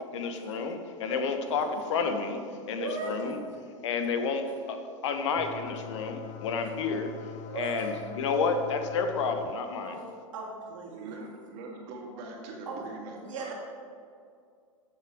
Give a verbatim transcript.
in this room, and they won't talk in front of me in this room, and they won't uh, unmic in this room when I'm here. And you know what? That's their problem, not mine. Let's go back to the prenup. Yeah.